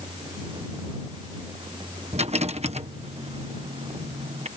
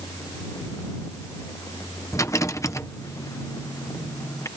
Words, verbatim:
(no speech)